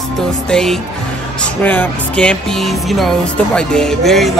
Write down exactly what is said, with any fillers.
steak, shrimp, scampies, you know, stuff like that. Very